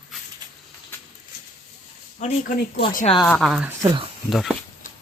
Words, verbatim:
অনেক অনেক কুয়াশা। চলো ধর।